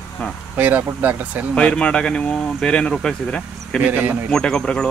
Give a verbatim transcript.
ಪೈರ್ ಹಾಕ್ಬಿಟ್ಟು doctor cell ಪೈರ್ ಮಾಡಾಗ ನೀವು ಬೇರೆ ಏನಾದ್ರು ಉಪಯೋಗಿಸಿದ್ರೆ ಕೆಮಿಕಲ್ ಮೂಟೆ ಗೊಬ್ಬರಗಳು